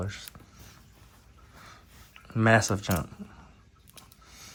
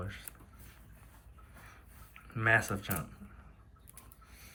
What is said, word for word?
Massive chunk.